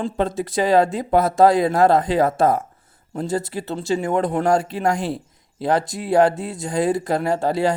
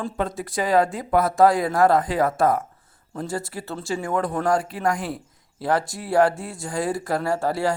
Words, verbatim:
प्रतीक्षा यादी पाहता येणार आहे आता. म्हणजेच की तुमची निवड होणार की नाही याची यादी जाहीर करण्यात आली आहे.